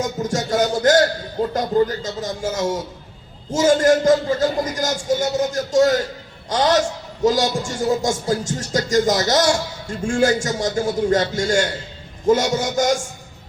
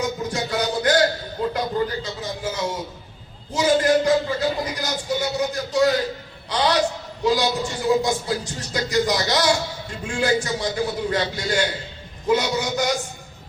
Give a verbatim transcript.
पुढच्या काळामध्ये मोठा प्रोजेक्ट आपण आणणार आहोत. पूर नियंत्रण प्रकल्प देखील आज कोल्हापुरात येतोय. आज कोल्हापूरची जवळपास पंचवीस टक्के जागा ही ब्ल्यू लाईनच्या माध्यमातून व्यापलेली आहे. कोल्हापुरात आज